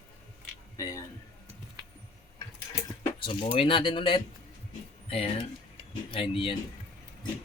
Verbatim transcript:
Ayan. Subuhin natin ulit. Ayan. Ay, hindi yan.